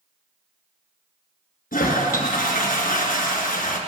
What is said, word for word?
(no speech)